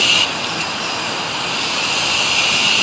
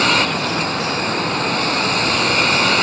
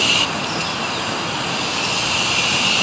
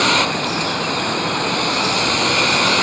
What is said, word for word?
(no speech)